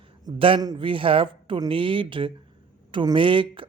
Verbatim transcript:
then we have to need to make